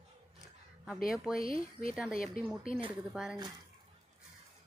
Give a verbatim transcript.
அப்படியே போய் வீட்டாண்ட எப்படி முட்டின்னு இருக்குது பாருங்கள்.